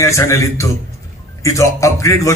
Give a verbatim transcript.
channel इತ್ತು ಇದು upgrade